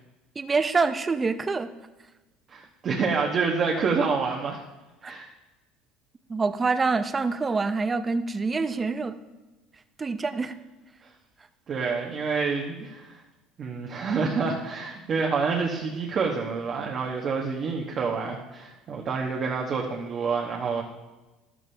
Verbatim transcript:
一边上数学课，对呀、就是在课上玩嘛。好夸张啊！上课完还要跟职业选手对战。对，因为嗯，因为好像是习题课什么的吧，然后有时候是英语课玩，我当时就跟他做同桌，然后